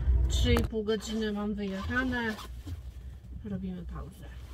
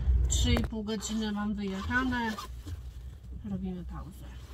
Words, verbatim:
trzy i pół godziny mam wyjechane. Robimy pauzę.